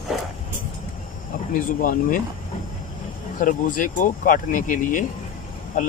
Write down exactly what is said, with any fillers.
अपनी जुबान में खरबूजे को काटने के लिए